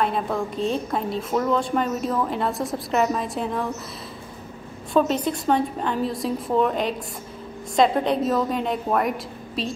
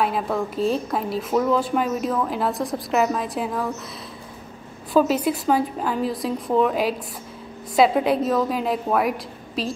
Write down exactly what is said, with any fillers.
pineapple cake. Kindly full watch my video and also subscribe my channel. For basic sponge I'm using four eggs, separate egg yolk and egg white.